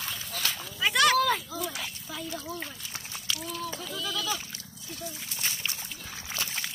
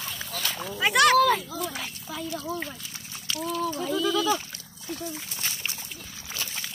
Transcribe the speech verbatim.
My God! Oh my God! By the whole way. Oh, my God.